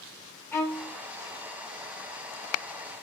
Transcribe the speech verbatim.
(no speech)